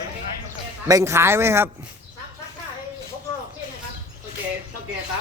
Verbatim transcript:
แบ่งขายไหมครับ